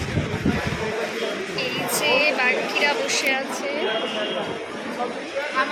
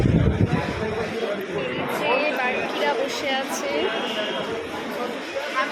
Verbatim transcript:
এই যে বাকিরা বসে আছে।